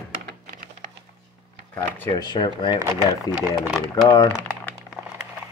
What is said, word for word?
Cocktail shrimp, right? We gotta feed the alligator gar.